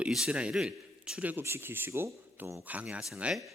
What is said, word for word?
이스라엘을 출애굽시키시고 또 광야 생활